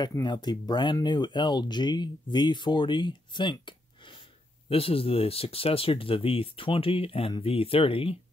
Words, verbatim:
Checking out the brand new L G V forty Think. This is the successor to the V twenty and V thirty.